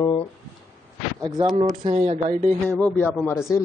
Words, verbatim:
तो exam notes हैं या गाइडें हैं वो भी आप हमारे से